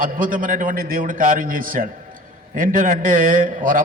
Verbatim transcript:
అద్భుతమైనటువంటి దేవుడు కార్యం చేశాడు. ఏంటంటే వారు